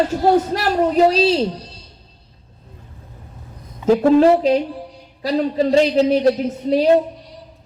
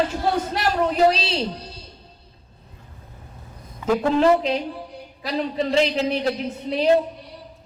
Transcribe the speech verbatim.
Suppose namro yoi ke kumno ke kanum kanrei kani ka jing sneo